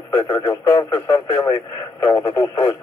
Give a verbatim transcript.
Ставить радиостанции с антенной, там вот это устройство